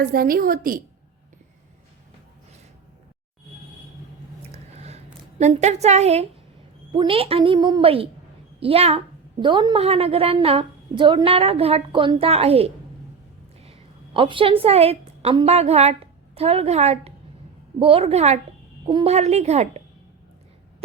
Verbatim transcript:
राजधानी होती. नंतरचा आहे पुणे आणि मुंबई या दोन महानगरांना जोडणारा घाट कोणता आहे? ऑप्शन्स आहेत अंबा घाट, थळ घाट, बोर घाट, कुंभार्ली घाट.